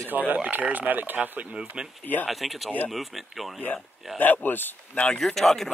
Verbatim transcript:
They call that wow. the charismatic Catholic movement? Yeah. I think it's a whole yeah. movement going yeah. on. Yeah. That was, now you're talking about